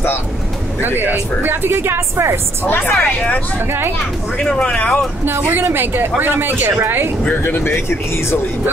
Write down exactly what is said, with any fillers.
Stop. Okay, we have to get gas first. Oh, That's all right. Gas? Okay. Yeah. We're gonna run out. No, we're gonna make it. We're gonna make it, right? We're gonna make it easily.